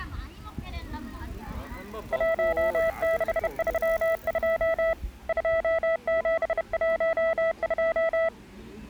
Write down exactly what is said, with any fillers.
한번 먹고 나중에 또